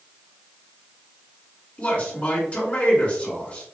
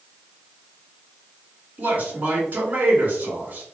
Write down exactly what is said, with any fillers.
Bless my tomato sauce.